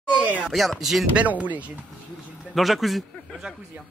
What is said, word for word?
Regarde, j'ai une belle enroulée. J'ai, j'ai une belle... Dans le jacuzzi. Dans le jacuzzi, hein.